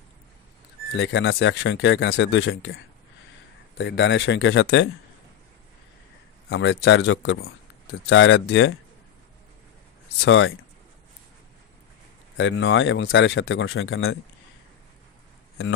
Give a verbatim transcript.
তাহলে এখানে আছে এক সংখ্যা, এখানে আছে দুই সংখ্যা। তাই ডানের সংখ্যার সাথে আমরা চার যোগ করব। তো চার আর দিয়ে ছয়, আর নয় এবং চারের সাথে কোনো সংখ্যা নেই,